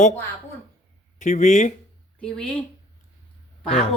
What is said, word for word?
กว่าพุ่นทีวีทีวีป่า